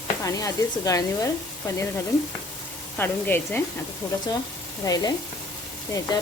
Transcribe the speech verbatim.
पाणी आधीच गाळणीवर पनीर घालून काढून घ्यायचं आहे. आता थोडंसं राहिलं आहे तर ह्याच्या